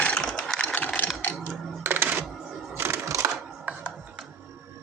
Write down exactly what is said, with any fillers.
(no speech)